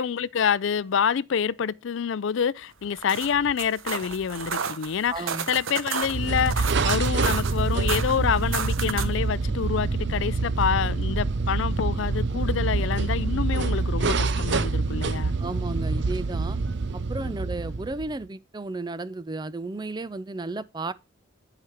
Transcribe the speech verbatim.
உங்களுக்கு அது பாதிப்ப ஏற்படுத்துதுன்னும்போது, நீங்க சரியான நேரத்தில வெளிய வந்திருக்கீங்க. ஏன்னா, ஆ. சில பேர் வந்து இல்ல வரும், நமக்கு வரும். ஏதோ ஒரு அவநம்பிக்கைய நம்மளே வச்சுட்டு உருவாக்கிட்டு கடைசில பா இந்த பணம் போகாது, கூடுதலா இழந்தா இன்னுமே உங்களுக்கு ரொம்ப கஷ்டமா இருந்திருக்கும் இல்லையா? ஆமாங்க. இதேதான். அப்புறம் என்னோட உறவினர் வீட்ல ஒண்ணு நடந்தது. அது உண்மையிலே வந்து நல்ல பா